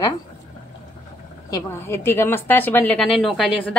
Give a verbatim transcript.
हे बघा, हे तिघ मस्त असे बनले का नाही, नोक आली असं